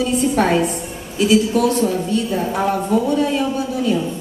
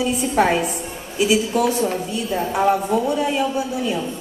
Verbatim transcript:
municipais e dedicou sua vida à lavoura e ao bandoneão.